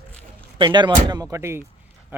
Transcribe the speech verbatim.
స్పెండర్ మాత్రం ఒకటి